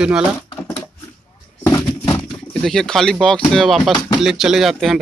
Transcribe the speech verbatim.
वाला। ये देखिए खाली बॉक्स वापस ले चले जाते हैं।